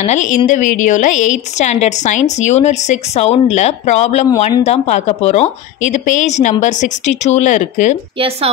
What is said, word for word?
இந்த வீடியோல eighth standard science unit six soundல problem one தான் பார்க்க போறோம். இது page number sixty-two ல இருக்கு. Yes,